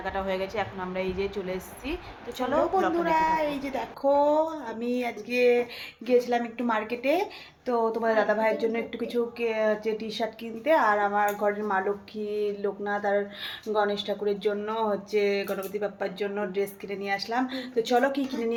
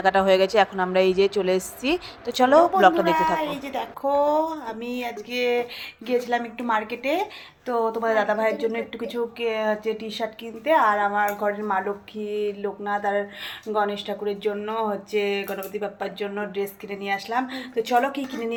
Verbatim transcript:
কাটা হয়ে গেছে, এখন আমরা এই যে চলে এসেছি। তো চলো ব্লগটা দেখতে থাকো। এই যে দেখো আমি আজকে গিয়েছিলাম একটু মার্কেটে, তো তোমাদের দাদা ভাইয়ের জন্য একটু কিছু হচ্ছে টি শার্ট কিনতে, আর আমার ঘরের মা লক্ষ্মী, লোকনাথ আর গণেশ ঠাকুরের জন্য হচ্ছে গণপতি বাপ্পার জন্য ড্রেস কিনে নিয়ে আসলাম। তো চলো কি কিনে নিয়ে